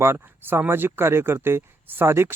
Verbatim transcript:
सामाजिक कार्यकर्ते, सादिक